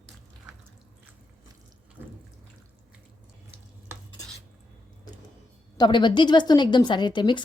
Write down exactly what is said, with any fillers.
તો આપણે બધી જ વસ્તુને એકદમ સારી રીતે મિક્સ